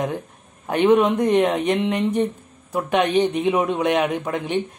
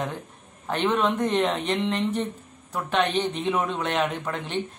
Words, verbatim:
இவர் வந்து என் நெஞ்சை தொட்டாயே, திகிலோடு விளையாடு படங்களில்